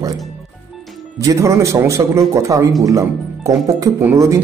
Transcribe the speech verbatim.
যে ধরনের সমস্যাগুলোর কথা আমি বললাম কমপক্ষে পনেরো দিন